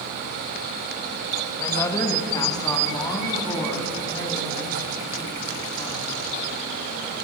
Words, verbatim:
Another is cast on long board.